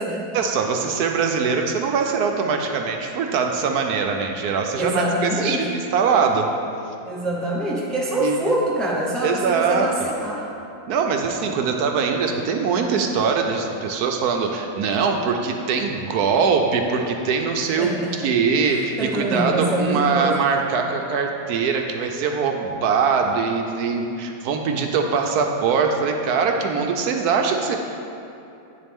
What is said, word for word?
É só você ser brasileiro que você não vai ser automaticamente furtado dessa maneira, né? Em geral, você já nasce com esse chip Exatamente. instalado. Exatamente. Porque é só um E- furto, cara. É só você você Exato. vacilar. Não, mas assim, quando eu tava indo, eu escutei muita história das pessoas falando, não, porque tem golpe, porque tem não sei o quê, e Eu também vi cuidado essa com mesma ma- coisa. marcar com a carteira que vai ser roubado, e, e vão pedir teu passaporte. Falei, cara, que mundo que vocês acham que você